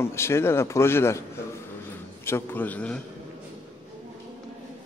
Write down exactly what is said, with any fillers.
Şeyler, projeler. Uçak projeleri.